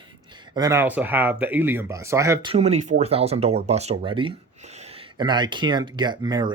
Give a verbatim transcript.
And then I also have the Alien bust. So I have too many four thousand dollar busts already, and I can't get merit